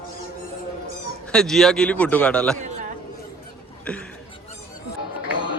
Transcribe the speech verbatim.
जिया गेली फोटो काढायला.